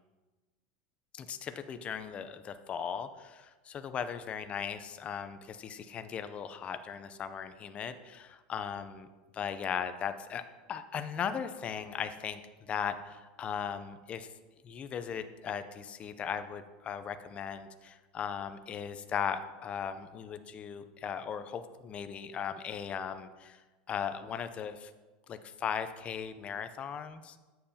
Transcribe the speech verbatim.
It's typically during the the fall, so the weather's very nice, um, because D.C. can get a little hot during the summer and humid. Um, but yeah, that's a a another thing I think that, um, if you visit, uh, D.C. that I would, uh, recommend, um, is that, um, we would do, uh, or hope maybe, um, a, um, uh, one of the f like five K marathons.